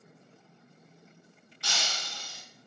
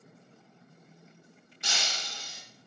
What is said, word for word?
(no speech)